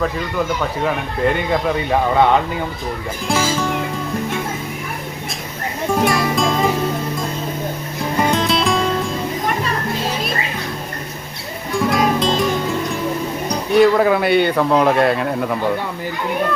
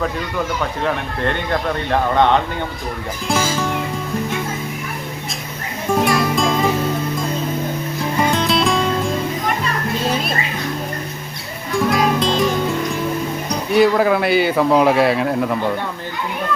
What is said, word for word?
പക്ഷികൾ പോലത്തെ പക്ഷികളാണ്. പേരും കറക്റ്റ് അറിയില്ല. അവിടെ ആളിനെങ്കിൽ നമുക്ക് ചോദിക്കാം. ഈ ഇവിടെ കിടന്ന ഈ സംഭവങ്ങളൊക്കെ എങ്ങനെ എന്നെ സംഭവം? അമേരിക്കൻ